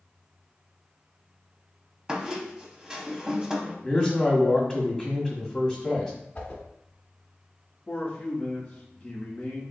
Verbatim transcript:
Mears and I walked till we came to the first test. For a few minutes he remained